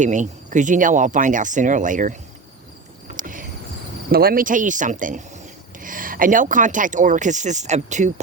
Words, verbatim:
me, because you know I'll find out sooner or later. But let me tell you something. A no contact order consists of two